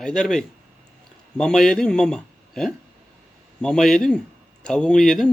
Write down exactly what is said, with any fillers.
Haydar Bey, mama yedin mi mama? He? Mama yedin mi? Tavuğunu yedin mi?